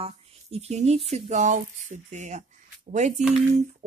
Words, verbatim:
if you need to go to the wedding